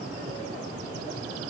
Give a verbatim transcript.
(no speech)